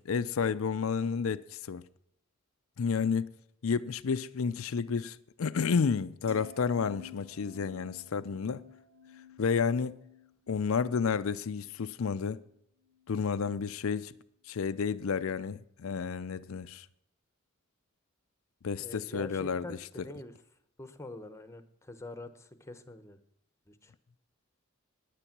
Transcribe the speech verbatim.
ev sahibi olmalarının da etkisi var. Yani yetmiş beş bin kişilik bir taraftar varmış maçı izleyen, yani stadyumda. Ve yani onlar da neredeyse hiç susmadı. Durmadan bir şey şeydeydiler yani. Ee, ne denir? Beste Evet, söylüyorlardı gerçekten işte. dediğin gibi susmadılar aynen. Tezahüratı kesmediler hiç.